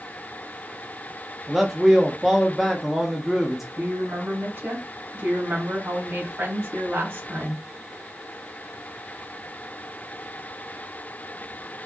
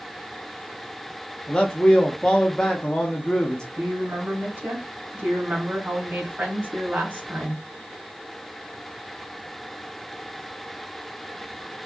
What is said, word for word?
Left wheel followed back along the groove. Do you remember, Mitya? Do you remember how we made friends here last time?